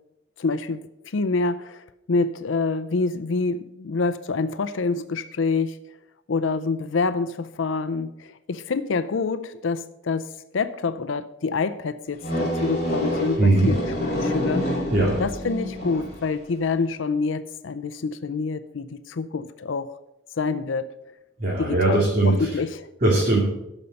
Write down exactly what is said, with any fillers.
Zum Beispiel viel mehr mit, äh, wie s wie läuft so ein Vorstellungsgespräch oder so 'n Bewerbungsverfahren. Ich finde ja gut, dass das Laptop oder die iPads jetzt dazu gekommen sind bei vielen Mhm. Schul Schülern. Ja. Das finde ich gut, weil die werden schon jetzt ein bisschen trainiert, wie die Zukunft auch sein wird, Ja, ja, digital das stimmt. hoffentlich. Das stimmt.